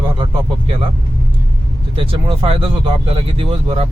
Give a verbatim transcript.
भरला, टॉपअप केला, तर त्याच्यामुळे फायदाच होतो आपल्याला की दिवसभर